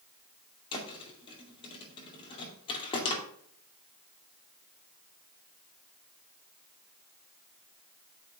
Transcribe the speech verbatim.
(no speech)